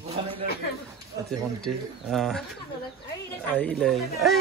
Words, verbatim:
Ate Honti. Ah. Ay, ay.